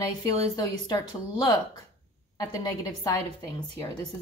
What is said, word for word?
I feel as though you start to look at the negative side of things here. This is